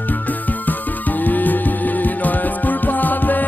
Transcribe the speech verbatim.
(no speech)